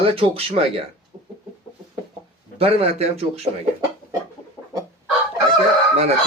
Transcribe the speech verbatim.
Hali cho'qishmagan. Bir marta ham cho'qishmagan. Aka, mana